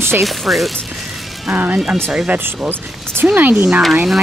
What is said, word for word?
shaved fruit. Um, and I'm sorry, vegetables. It's two ninety-nine. And